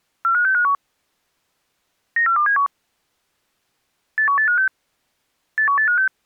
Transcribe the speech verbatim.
(no speech)